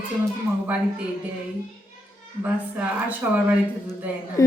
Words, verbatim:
তোমাকে বাড়িতে এটাই বাস আর সবার বাড়িতে তো দেয় না।